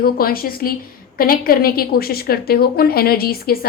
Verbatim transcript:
हो, consciously connect करने की कोशिश करते हो उन एनर्जीज के साथ।